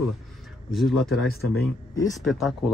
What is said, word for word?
Os laterais também espetacular.